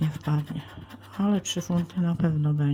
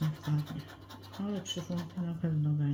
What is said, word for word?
pytanie. Ale trzy funty na pewno będzie.